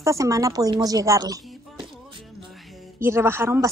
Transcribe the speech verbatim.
esta semana pudimos llegarle y rebajaron bastante.